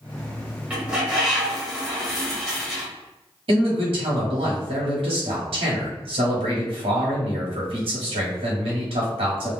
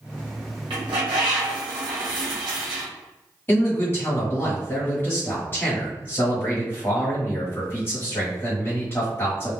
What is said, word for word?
In the good town of Blythe there lived a stout tanner, celebrated far and near for feats of strength and many tough bouts at